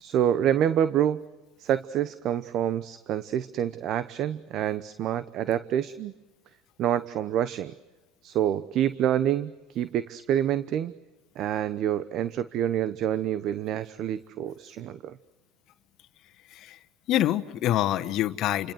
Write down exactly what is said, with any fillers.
So remember, bro, success comes from s- consistent action and smart adaptation, not from rushing. So keep learning, keep experimenting, and your entrepreneurial journey will naturally grow stronger. You know, uh, you guide